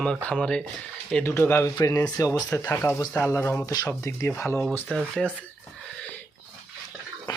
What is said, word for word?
আমার খামারে এই দুটো গাভী প্রেগনেন্সি অবস্থায় থাকা অবস্থায় আল্লাহর রহমতে সব দিক দিয়ে ভালো অবস্থায় আছে।